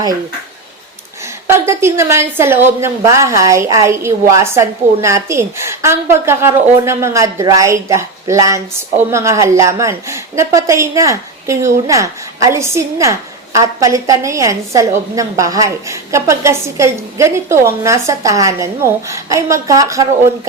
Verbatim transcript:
Pagdating naman sa loob ng bahay ay iwasan po natin ang pagkakaroon ng mga dried plants o mga halaman na patay na, tuyo na, alisin na at palitan na yan sa loob ng bahay. Kapag kasi ganito ang nasa tahanan mo ay magkakaroon ka